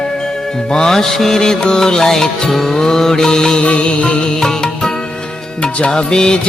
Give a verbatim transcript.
বাঁশের দোলায় চড়ে যাবে।